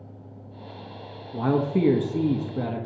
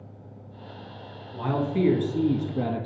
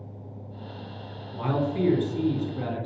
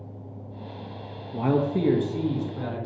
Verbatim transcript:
Wild fear seized Braddock's